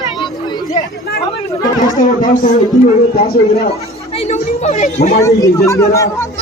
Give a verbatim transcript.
Hey, no, you want it.